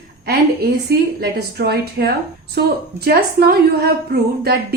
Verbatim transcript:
and A C, let us draw it here. So just now you have proved that